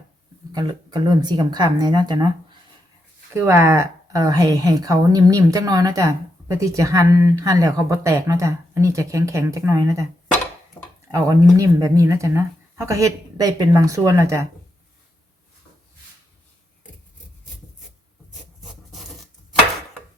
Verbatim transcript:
ก็ก็เริ่มสีคำๆในเนาะจ้ะเนาะคือว่าเอ่อให้ให้เขานิ่มๆจักหน่อยเนาะจ้ะเพื่อที่จะหั่นหั่นแล้วเขาบ่แตกเนาะจ้ะอันนี้จะแข็งๆจักหน่อยเนาะจ้ะเอาอันนิ่มๆแบบนี้เนาะจ้ะเนาะเขาก็เฮ็ดได้เป็นบางส่วนแล้วจ้ะ